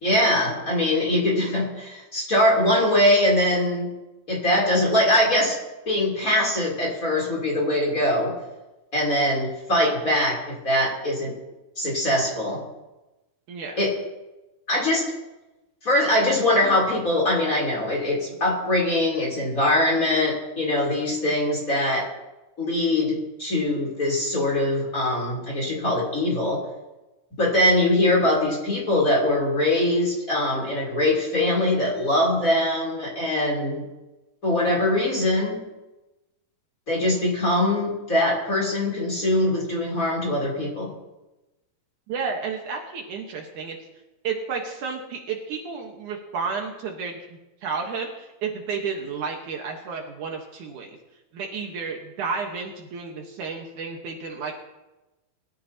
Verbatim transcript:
Yeah, I mean, you could start one way and then if that doesn't like, I guess being passive at first would be the way to go, and then fight back if that isn't successful. Yeah. It I just first, I just wonder how people I mean, I know it, it's upbringing, it's environment, you know, these things that lead to this sort of, um, I guess you call it evil. But then you hear about these people that were raised um, in a great family that loved them, and for whatever reason, they just become that person consumed with doing harm to other people. Yeah, and it's actually interesting. It's it's like some pe if people respond to their ch childhood, if they didn't like it, I feel like one of two ways. They either dive into doing the same things they didn't like